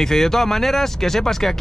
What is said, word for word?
Dice, de todas maneras, que sepas que aquí